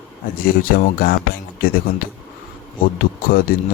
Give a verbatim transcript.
ଆଜି ହେଉଛି ଆମ ଗାଁ ପାଇଁ ଗୋଟେ ଦେଖନ୍ତୁ ବହୁତ ଦୁଃଖ ଦିନ।